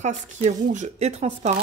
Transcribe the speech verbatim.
strass qui est rouge et transparent.